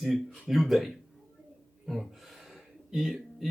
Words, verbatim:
людей. І, і